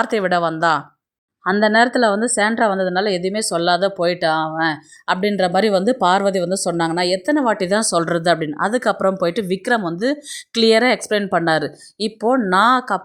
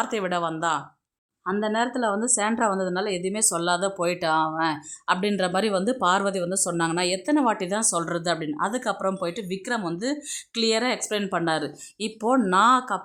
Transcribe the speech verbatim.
வார்த்தை விட வந்தான். அந்த நேரத்தில் வந்து சாண்ட்ரா வந்ததுனால எதுவுமே சொல்லாத போயிட்டான் அவன் அப்படின்ற மாதிரி வந்து பார்வதி வந்து சொன்னாங்கன்னா எத்தனை வாட்டி தான் சொல்கிறது அப்படின்னு. அதுக்கப்புறம் போயிட்டு விக்ரம் வந்து கிளியராக எக்ஸ்பிளைன் பண்ணார். இப்போது நான் கப்